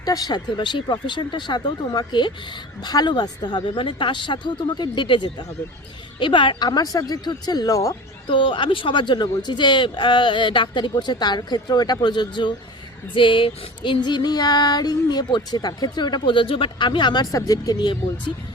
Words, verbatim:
কাজটার সাথে বা সেই প্রফেশনটার সাথেও তোমাকে ভালোবাসতে হবে, মানে তার সাথেও তোমাকে ডেটে যেতে হবে। এবার আমার সাবজেক্ট হচ্ছে ল, তো আমি সবার জন্য বলছি যে ডাক্তারি পড়ছে তার ক্ষেত্রেও এটা প্রযোজ্য, যে ইঞ্জিনিয়ারিং নিয়ে পড়ছে তার ক্ষেত্রেও এটা প্রযোজ্য, বাট আমি আমার সাবজেক্টকে নিয়ে বলছি।